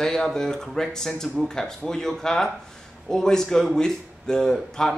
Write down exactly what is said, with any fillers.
They are the correct center wheel caps for your car. Always go with the partner